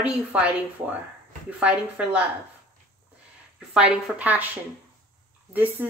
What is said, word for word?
What are you fighting for? You're fighting for love. You're fighting for passion. This is